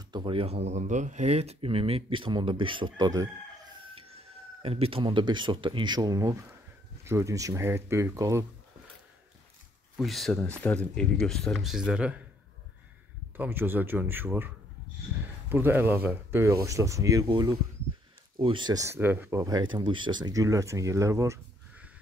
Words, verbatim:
dollar yaxınlığında. Həyət ümumi bir tam onda beş sotdadır. Yəni bir tam onda beş sotda inşa olunub. Gördüyünüz kimi həyət böyük qalıb. Bu hissədən istərdim evi göstərim sizlərə. Tam gözəl görünüşü var. Burada əlavə böyük ağaçlar üçün yer qoyulub. O hissəsində, həyətin bu hissəsində güllər üçün yerlər var.